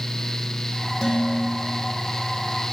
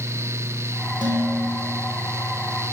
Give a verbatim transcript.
(no speech)